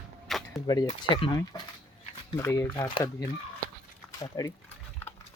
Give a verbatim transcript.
বাড়ি যাচ্ছি এখন আমি, বাড়ি গিয়ে ঘাটটা দিয়ে নিই তাড়াতাড়ি।